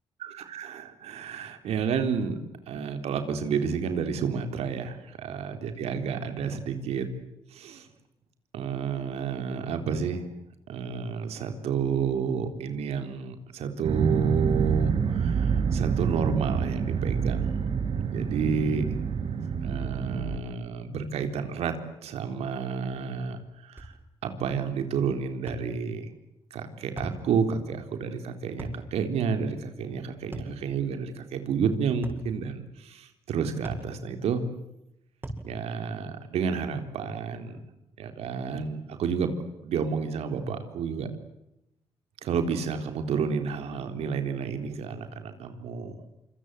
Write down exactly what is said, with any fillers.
Ya kan, eee, kalau aku sendiri sih kan dari Sumatera ya, eee, jadi agak ada sedikit, eee, apa sih, eee, satu ini yang satu satu norma lah yang dipegang. Jadi, eee, berkaitan erat sama apa yang diturunin dari kakek aku, kakek aku dari kakeknya kakeknya, dari kakeknya kakeknya kakeknya juga dari kakek buyutnya mungkin dan terus ke atas. Nah itu, ya dengan harapan, ya kan, aku juga diomongin sama bapakku juga, "Kalau bisa kamu turunin hal-hal nilai-nilai ini ke anak-anak kamu."